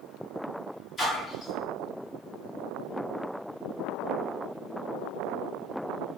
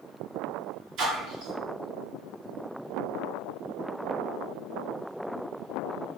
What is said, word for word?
(no speech)